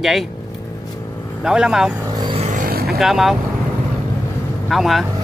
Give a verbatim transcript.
Gì? Đói lắm không? Ăn cơm không? Không hả?